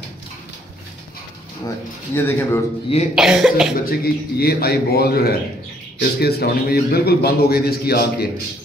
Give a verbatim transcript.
ये देखें व्यूअर्स, ये बच्चे की ये आई बॉल जो है इसके सराउंडिंग में ये बिल्कुल बंद हो गई थी इसकी आँख के,